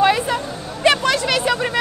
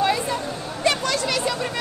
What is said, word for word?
Depois de vencer o primeiro